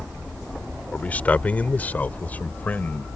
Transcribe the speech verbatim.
I'll be stopping in the south with some friends